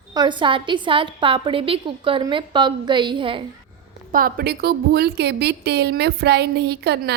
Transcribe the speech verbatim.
और साथ ही साथ पापड़ी भी कुकर में पक गई है। पापड़ी को भूल के भी तेल में फ्राई नहीं करना